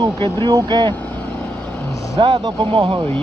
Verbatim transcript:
Дрюки, дрюки за допомогою